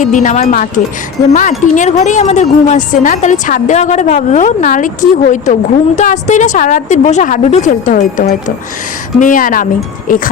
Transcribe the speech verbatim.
দিন আমার মাকে যে মা টিনের ঘরেই আমাদের ঘুম আসছে না, তাহলে ছাদ দেওয়া ঘরে ভাববো, নাহলে কি হইতো, ঘুম তো আসতোই না, সারা রাত্রি বসে হাডুডু খেলতে হইতো হয়তো মেয়ে আর আমি। এখানে